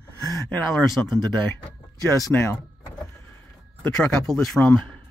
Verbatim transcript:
And I learned something today, just now. The truck I pulled this from